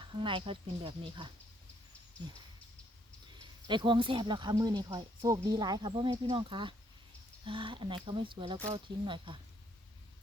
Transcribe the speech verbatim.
ข้างในเขาเป็นแบบนี้ค่ะแต่ของแสบแล้วค่ะมือนี่คอยโชคดีหลายค่ะพ่อแม่พี่น้องค่ะอันไหนเขาไม่สวยแล้วก็ทิ้งหน่อยค่ะ